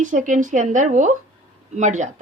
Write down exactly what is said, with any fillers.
Seconds के अंदर वो मर जाता है।